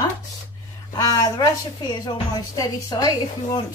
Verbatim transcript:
Uh, the recipe is on my steady site if you want